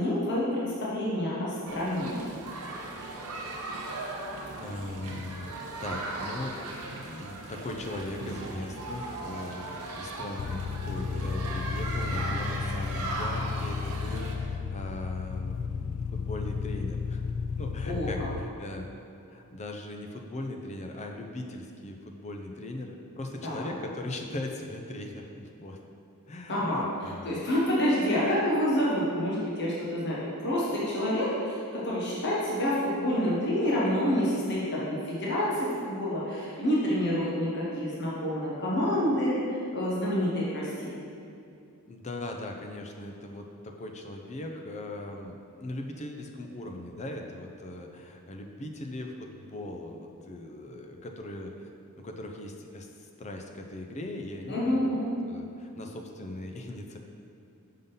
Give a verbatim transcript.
Ну, твое представление о стране. Ам, так, ну, такой человек из места, а, из страны, откуда приехал, наверное, я футбольный тренер. Ну, как, Ого! да, даже не футбольный тренер, а любительский футбольный тренер. Просто человек, Так. который считает себя тренером. Вот. Ага. То есть, ну подожди, а как его зовут? Может быть, я что-то знаю. Просто человек, который считает себя футбольным тренером, но он не состоит там ни в федерации футбола, не тренирует никакие знакомые команды, э, знаменитые в России. Да, да, конечно, это вот такой человек э, на любительском уровне, да, это вот э, любители футбола, вот, э, которые, у которых есть э, страсть к этой игре, и они Мгм, вот мгм. э, на собственные инициативы